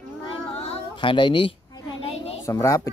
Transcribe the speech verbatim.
hai đây ní sầm ráp